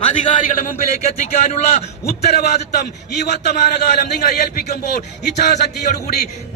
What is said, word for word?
അധികാരികളുടെ മുമ്പിലേക്ക് എത്തിക്കാനുള്ള ഉത്തരവാദിത്വം ഈ വർത്തമാനകാലം നിങ്ങളെ ഏൽപ്പിക്കുമ്പോൾ ഇച്ഛാശക്തിയോടുകൂടി